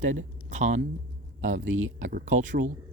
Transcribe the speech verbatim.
Khan of the Agricultural